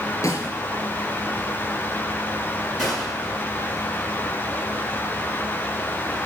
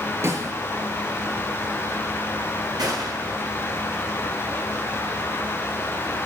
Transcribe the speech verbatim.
(no speech)